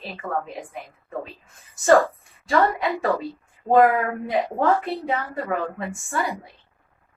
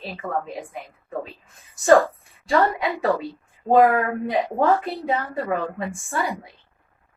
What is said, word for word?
in Colombia is named Toby. So John and Toby were walking down the road when suddenly